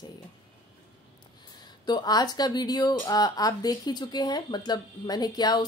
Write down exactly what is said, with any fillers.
चाहिए। तो आज का वीडियो आप देख ही चुके हैं, मतलब मैंने क्या